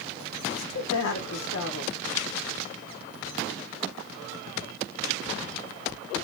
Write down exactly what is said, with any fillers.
Get out of the stove.